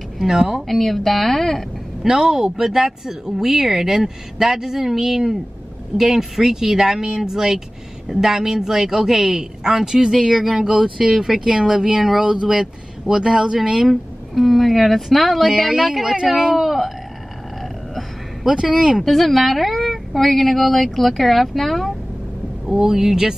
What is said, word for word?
No. Any of that? No, but that's weird, and that doesn't mean getting freaky. That means like, that means like, okay, on Tuesday you're gonna go to freaking Olivia and Rose with, what the hell's her name? Oh my god, it's not like Mary? I'm not gonna What's go. Her name? What's her name? Does it matter? Or are you gonna go like look her up now? Well, you just